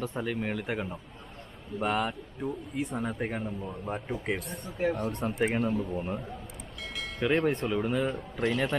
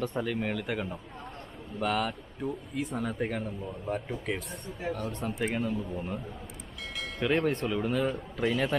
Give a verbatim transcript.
സ്ഥലം മേളിത്തെ കണ്ടോ, ബാറ്റു ഈ സ്ഥാനത്തേക്കാണ് നമ്മൾ പോകുന്നത്. ബാറ്റു കേവ്സ് ആ ഒരു സ്ഥലത്തേക്കാണ് നമ്മൾ പോകുന്നത്. ചെറിയ പൈസ ഉള്ളൂ. ഇവിടുന്ന് ട്രെയിനെ